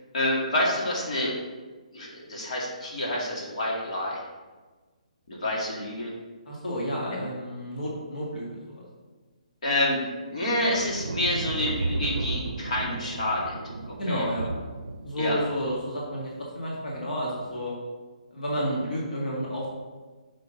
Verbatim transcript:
Ähm, weißt du, was 'ne das heißt hier heißt das White Lie, 'ne weiße Lüge. Ach so, ja, Äh ähm, Not Notlüge, so was. Ähm, ne, es ist mehr so 'ne Lüge, die keinem schadet, Genau, okay? ja. So Ja. so so sagt man hier trotzdem manchmal, genau, also so, wenn man lügt, damit man auch